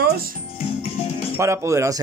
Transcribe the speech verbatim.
para poder hacer